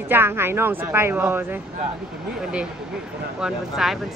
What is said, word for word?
จ้างหายน้องสไปวอลใช่เป็นดีวันเป็นซ้ายเป็น